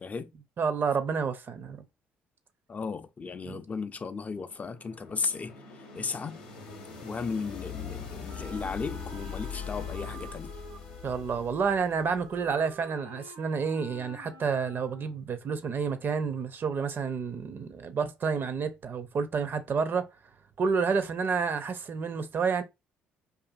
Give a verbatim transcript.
فاهم؟ ان شاء الله ربنا يوفقنا يا رب. اه يعني ربنا ان شاء الله هيوفقك، انت بس ايه، اسعى واعمل ال- ال- اللي عليك ومالكش دعوه باي حاجه تانية. ان شاء الله والله، يعني انا بعمل كل اللي عليا فعلا، على اساس ان انا ايه يعني، حتى لو بجيب فلوس من اي مكان، من شغل مثلا بارت تايم على النت او فول تايم حتى بره، كله الهدف ان انا احسن من مستواي يعني.